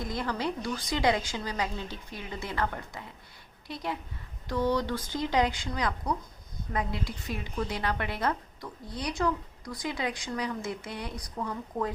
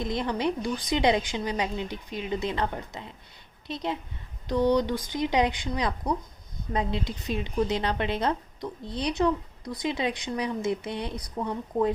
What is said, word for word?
के लिए हमें दूसरी डायरेक्शन में मैग्नेटिक फील्ड देना पड़ता है, ठीक है। तो दूसरी डायरेक्शन में आपको मैग्नेटिक फील्ड को देना पड़ेगा। तो ये जो दूसरी डायरेक्शन में हम देते हैं इसको हम कोएफिशिएंट